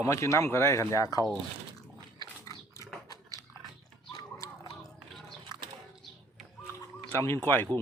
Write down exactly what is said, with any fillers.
มากินน้ำก็ได้ขันยาเขาจำกินก้อยกุ้ง